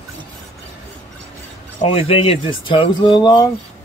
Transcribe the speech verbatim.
Only thing is this toe's a little long.